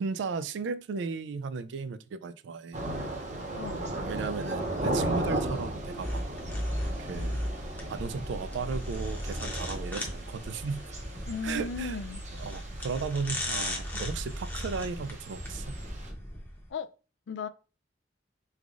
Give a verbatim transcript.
혼자 싱글 플레이 하는 게임을 되게 많이 좋아해. 왜냐면은 내 친구들처럼 내가 막 그 반응 속도가 빠르고 계산 잘하고 이래서 좋거든. 음. 어, 그러다 보니까 너 혹시 파크라이라고 들어봤어? 어, 나